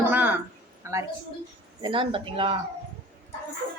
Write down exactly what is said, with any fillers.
நல்லா இருக்கு. என்னன்னு பார்த்தீங்களா?